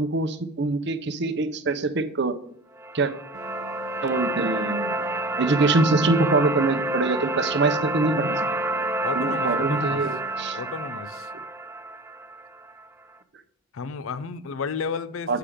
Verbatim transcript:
उनको उनके किसी एक स्पेसिफिक क्या बोलते हैं एजुकेशन सिस्टम को फॉलो करने पड़ेगा, तो कस्टमाइज करके नहीं पढ़ा सकते। ऑटोनोमस हम हम वर्ल्ड लेवल पे